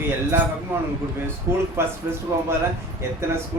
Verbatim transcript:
எல்லா பக்கமும் அவனுக்கு கொடுப்பேன். ஸ்கூலுக்கு ஃபஸ்ட் ஃபஸ்ட்டு போகும்போதெல்லாம் எத்தனை ஸ்கூல்